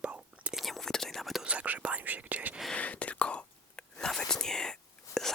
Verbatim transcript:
dbał. I nie mówię tutaj nawet o zagrzebaniu się gdzieś, tylko nawet nie